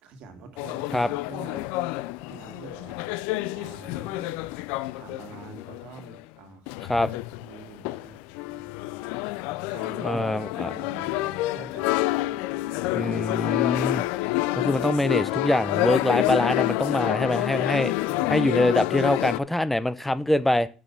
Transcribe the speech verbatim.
ขยันอดทนครับครับเอ่อก็คือมันต้อง manage ทุกอย่าง work life balance มันต้องมาใช่ไหมให้ให้ให้อยู่ในระดับที่เท่ากันเพราะถ้าอันไหนมันค้ำเกินไป